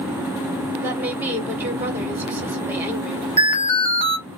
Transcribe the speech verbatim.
That may be, but your brother is excessively angry.